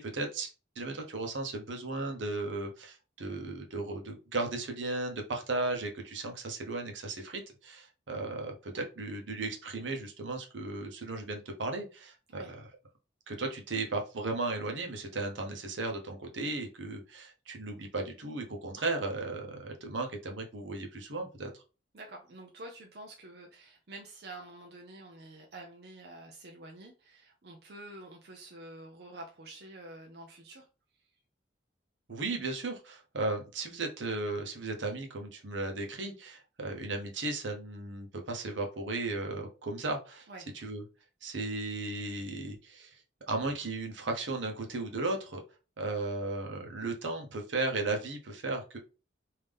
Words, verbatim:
Peut-être si jamais toi tu ressens ce besoin de de de re de garder ce lien de partage et que tu sens que ça s'éloigne et que ça s'effrite, heu, peut-être lui de lui exprimer justement ce que ce dont je viens de te parler. Heu, Ouais. que toi tu t'es pas vraiment éloigné, mais c'était un temps nécessaire de ton côté et que tu ne l'oublies pas du tout et qu'au contraire, heu, elle te manque et tu aimerais que vous vous voyiez plus souvent peut-être? D'accord. Donc toi, tu penses que même si à un moment donné, on est amené à s'éloigner, on peut on peut se re-rapprocher, heu, dans le futur? Oui, bien sûr. Heu, si vous êtes, heu, si vous êtes amis comme tu me l'as décrit, heu, une amitié ça ne peut pas s'évaporer, heu, comme ça, Ouais. si tu veux. C'est à moins qu'il y ait eu une fraction d'un côté ou de l'autre, heu, le temps peut faire et la vie peut faire que